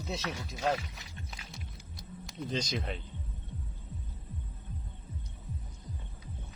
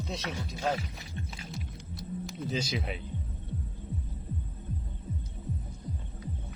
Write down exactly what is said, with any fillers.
দেশি পুঁটি ভাই, দেশি ভাই।